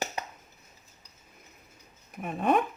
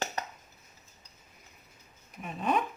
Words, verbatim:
Ano?